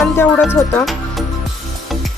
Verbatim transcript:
तेवढंच होतं.